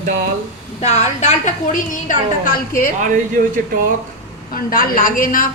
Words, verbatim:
ডাল ডাল ডালটা করিনি, ডালটা কালকে। আর এই যে হচ্ছে টক, কারণ ডাল লাগে না।